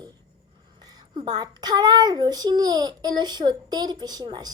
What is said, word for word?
বাটখারার রশি নিয়ে এলো সত্যের পিসিমাসি।